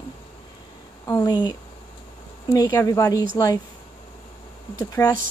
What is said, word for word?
only make everybody's life depressed.